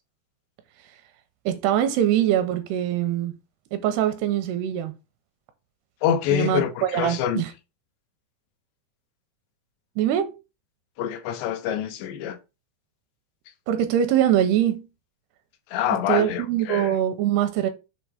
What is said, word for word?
Estaba en Sevilla porque mm, he pasado este año en Sevilla y no Okey, me ha dado pero, ¿por tiempo a qué llegar. razón? Dime, ¿Por qué has pasado este año en Sevilla? porque estoy estudiando allí. Ah, Estoy vale, okey. haciendo un máster.